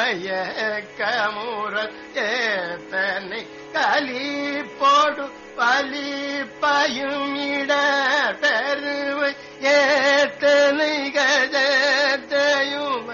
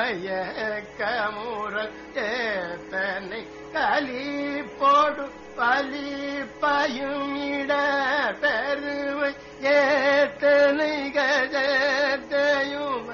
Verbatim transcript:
ஏத்தனை கலிப்போடு பலிப்பயுமிட பெருவை ஏத்தனை கஜத்தையும்